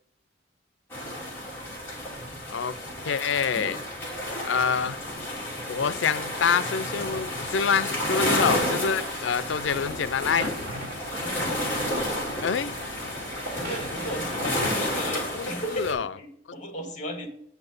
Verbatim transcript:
โอเค呃我想大声宣布是吗？是不是哦？就是呃周杰伦简单爱哎是哦我我喜欢你